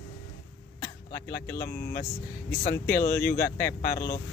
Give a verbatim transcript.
Laki-laki lemes, disentil juga tepar lo.